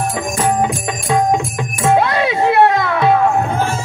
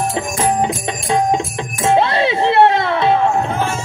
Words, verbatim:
(no speech)